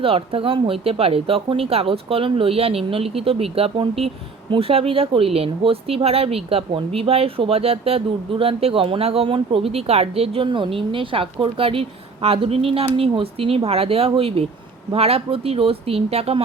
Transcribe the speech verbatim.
অর্থাগম হইতে পারে। তখনই কাগজ কলম লইয়া নিম্নলিখিত বিজ্ঞাপনটি মুসাবিদা করিলেন। হস্তি ভাড়ার বিজ্ঞাপন। বিবাহের শোভাযাত্রা, দূর দূরান্তে গমনাগমন প্রভৃতি কার্যের জন্য নিম্নে স্বাক্ষরকারীর আদরিণী নাম্নী হস্তিনী ভাড়া দেওয়া হইবে। ভাড়া প্রতি রোজ তিন টাকা